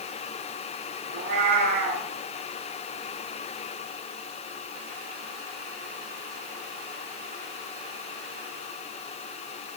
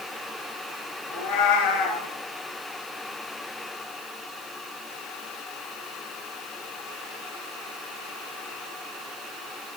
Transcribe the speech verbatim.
(no speech)